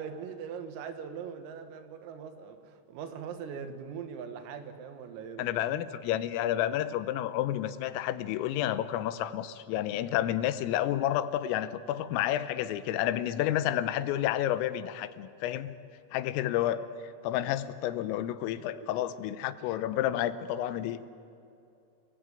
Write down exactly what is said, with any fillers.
دايما مش عايز اقول لهم ان انا فاهم بكره مسرح مسرح مثلا يردموني ولا حاجه فاهم ولا يرد... انا بامانه يعني انا بامانه ربنا عمري ما سمعت حد بيقول لي انا بكره مسرح مصر. يعني انت من الناس اللي اول مره تتفق يعني تتفق معايا في حاجه زي كده. انا بالنسبه لي مثلا لما حد يقول لي علي ربيع بيضحكني فاهم حاجه كده اللي هو طبعا هسكت طيب ولا اقول لكم ايه طيب خلاص بيضحكوا ربنا معاكم طب اعمل ايه.